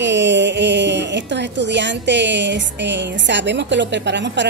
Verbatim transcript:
Eh, eh, estos estudiantes eh, sabemos que los preparamos para